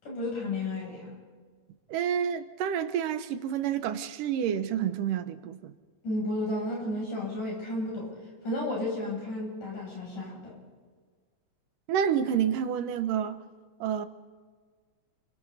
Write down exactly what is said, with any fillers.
这不是谈恋爱的呀。嗯，当然恋爱是一部分，但是搞事业也是很重要的一部分。嗯，不知道，那可能小时候也看不懂，反正我就喜欢看打打杀杀的。那你肯定看过那个呃